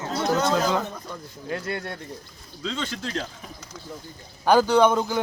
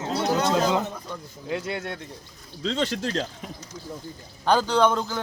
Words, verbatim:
এই যে এই যে এদিকে দুই বছর দুইটা আর তুই আবার উকিল